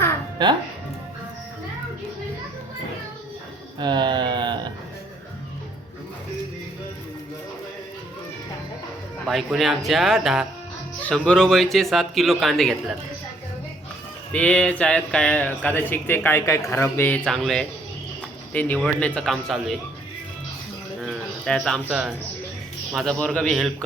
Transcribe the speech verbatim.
Ha? बायकोने आमच्या दहा शंभर रुपयाचे सात किलो कांदे घेतलात. ते चायात काय कदाचित ते काय काय खराब आहे चांगलं आहे ते निवडण्याचं काम चालू आहे. त्यात आमचा माझा पोरगा बी हेल्प